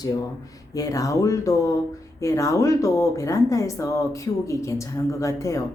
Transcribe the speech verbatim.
예, 라울도, 예, 라울도 베란다에서 키우기 괜찮은 것 같아요.